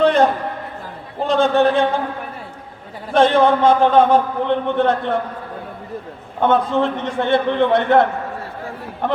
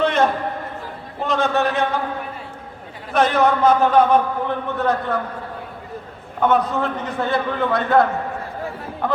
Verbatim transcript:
যাই আমার মাথাটা আমার কোলের মধ্যে রাখলাম, আমার শহর দিকে সাইয়া কইল ভাইজান